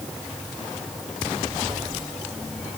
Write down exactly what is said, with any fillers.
(no speech)